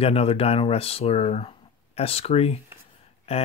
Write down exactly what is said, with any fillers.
Got another Dino Wrestler Eskree.